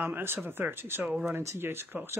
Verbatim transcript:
um, at seven thirty, so it will run into the eight o'clock. So